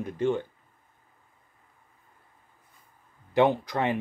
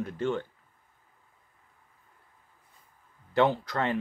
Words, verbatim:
to do it. Don't try and